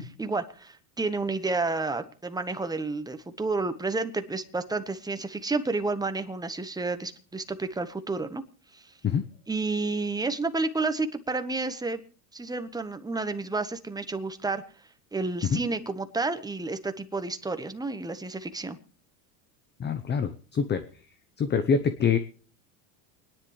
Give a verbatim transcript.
Igual, tiene una idea del manejo del, del futuro, el presente, es bastante ciencia ficción, pero igual maneja una sociedad dis- distópica al futuro, ¿no? Ujú. Y es una película así que para mí es, eh, sinceramente, una, una de mis bases que me ha hecho gustar el Ujú. cine como tal y este tipo de historias, ¿no? Y la ciencia ficción. Claro, claro, súper, súper. Fíjate que